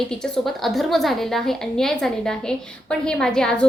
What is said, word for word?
तिच्यासोबत अधर्म झालेला आहे, अन्याय झालेला आहे, पण हे माझे आजोबा